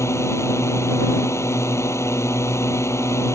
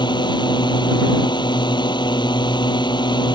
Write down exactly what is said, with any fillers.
(no speech)